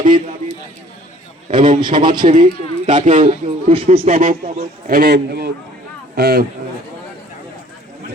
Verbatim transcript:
এবং সমাজসেবী তাকে পুষ্পস্তবক এবং